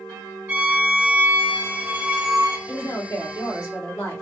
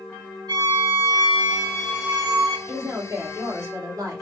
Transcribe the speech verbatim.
It is now a fair of yours whether life